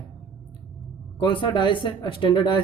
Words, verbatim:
कौन सा डाइस है? Standard dice